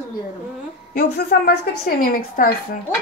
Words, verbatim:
Yok sen başka bir şey mi yemek istersin?